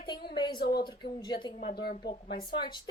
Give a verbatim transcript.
Tem um mês ou outro que um dia tem uma dor um pouco mais forte?